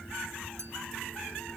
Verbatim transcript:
(no speech)